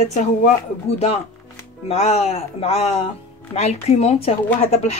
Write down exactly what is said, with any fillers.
حتى هو غودا مع مع مع الكيمون حتى هو هذا